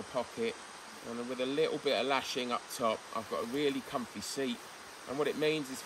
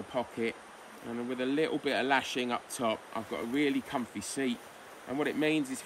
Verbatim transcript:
pocket, and with a little bit of lashing up top, I've got a really comfy seat. And what it means is